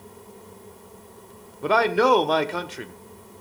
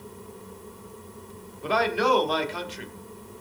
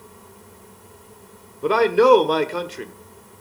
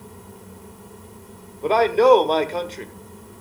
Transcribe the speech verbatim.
But I know my country.